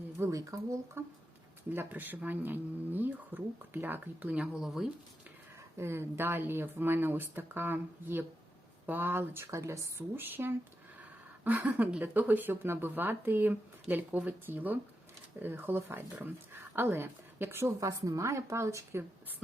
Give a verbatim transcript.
велика голка для пришивання ніг, рук, для кріплення голови. Далі в мене ось така є паличка для суші, для того, щоб набивати лялькове тіло холофайбером. Але якщо у вас немає палички,